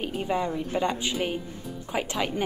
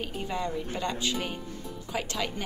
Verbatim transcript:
completely varied, but actually quite tight knit.